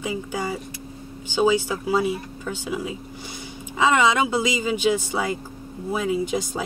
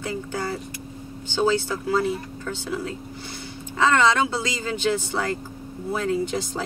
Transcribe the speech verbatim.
think that it's a waste of money, personally. I don't know. I don't believe in just like winning, just like